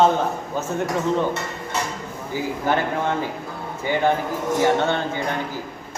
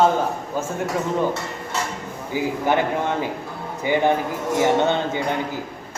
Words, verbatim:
వాళ్ళ వసతి గృహంలో ఈ కార్యక్రమాన్ని చేయడానికి, ఈ అన్నదానం చేయడానికి